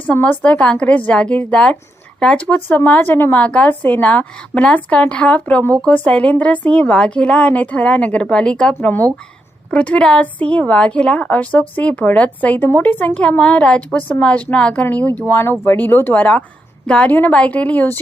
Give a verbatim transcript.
સમસ્ત કાંકરેજ જાગીરદાર રાજપૂત સમાજ અને મહાકાલ સેના બનાસકાંઠા પ્રમુખ શૈલેન્દ્રસિંહ વાઘેલા અને થરા નગરપાલિકા પ્રમુખ પૃથ્વીરાજસિંહ વાઘેલા, અશોકસિંહ ભડત સહિત મોટી સંખ્યામાં રાજપૂત સમાજના અગ્રણીઓ, યુવાનો, વડીલો દ્વારા ગાડીઓ અને બાઇક રેલી યોજી